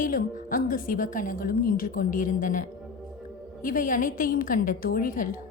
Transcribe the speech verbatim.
மேலும் அங்கு சிவகணங்களும் நின்று கொண்டிருந்தன. இவை அனைத்தையும் கண்ட தோழிகள்